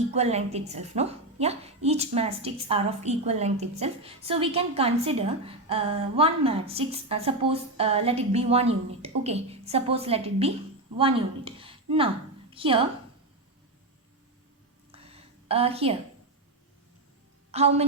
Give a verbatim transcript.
equal length itself, no? Yeah, each matchsticks are of equal length itself. So we can consider uh, one matchsticks, uh, suppose uh, let it be one unit. Okay, suppose let it be one unit. Now here, uh, here, how many